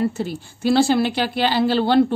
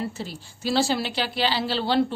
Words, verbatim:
three, तीनों से हमने क्या किया, एंगल वन टू